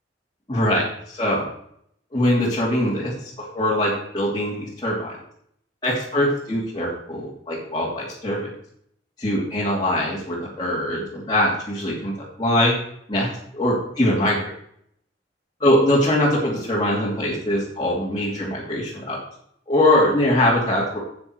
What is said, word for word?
Right. So, when determining this before like building these turbines, experts do careful like wildlife surveys to analyze where the birds or bats usually tend to fly, nest, or even migrate. So they'll try not to put the turbines in places called major migration routes or near habitats